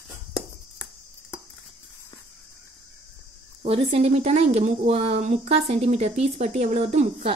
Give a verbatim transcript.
ஒரு சென்டிமீட்டர்னா இங்க முக்கா சென்டிமீட்டர் பீஸ் பட்டி எவ்வளவு வருது முக்கா